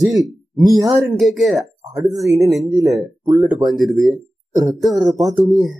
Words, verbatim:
ஜில் நீ யாருன்னு கேட்க அடுத்த சீனே நெஞ்சில புல்லட் பாஞ்சிருது. ரத்தம் வரத பார்த்தோன்னே